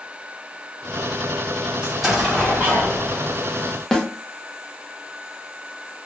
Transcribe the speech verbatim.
(no speech)